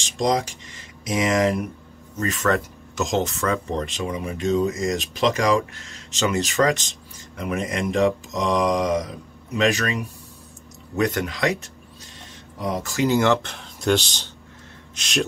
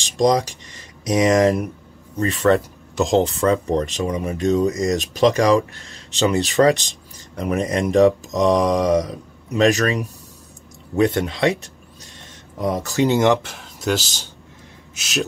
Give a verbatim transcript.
block and refret the whole fretboard. So what I'm going to do is pluck out some of these frets. I'm going to end up uh, measuring width and height, uh, cleaning up this shit